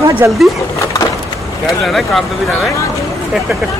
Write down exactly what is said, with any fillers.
जल्दी क्या जाना है, काम पे भी जाना है।